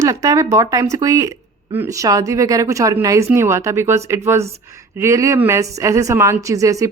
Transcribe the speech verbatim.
लगता है हमें बहुत टाइम से कोई शादी वगैरह कुछ ऑर्गेनाइज नहीं हुआ था, because it was really a mess. ऐसे सामान चीज़ें ऐसी